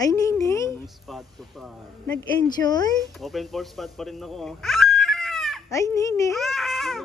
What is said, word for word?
Ay, Nene. Spot ko pa. Nag-enjoy? Open for spot pa rin ako. Ay, Nene.